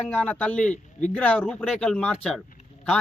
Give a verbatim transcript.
తెలంగాణ తల్లి విగ్రహ రూపురేఖలు మార్చాడు.